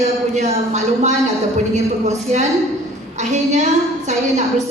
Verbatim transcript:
punya makluman ataupun ingin perkongsian, akhirnya saya nak bersama